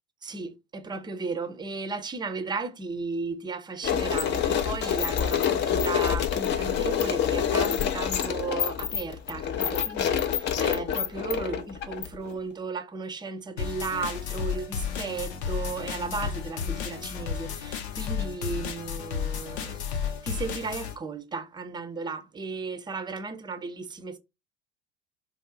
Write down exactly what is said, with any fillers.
Sì, è proprio vero. E la Cina, vedrai, ti, ti affascinerà, perché poi hanno una cultura consapevole che è tanto tanto aperta, capito? Quindi è proprio loro il, il confronto, la conoscenza dell'altro, il rispetto è alla base della cultura cinese. Quindi mm, ti sentirai accolta andando là e sarà veramente una bellissima esperienza.